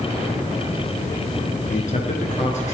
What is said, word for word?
The attempted concentrate